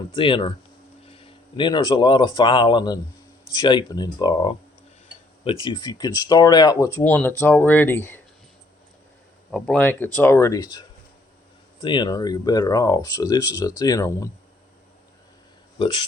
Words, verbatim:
thinner. And then there's a lot of filing and shaping involved. But if you can start out with one that's already, a blank that's already thinner, you're better off. So this is a thinner one. But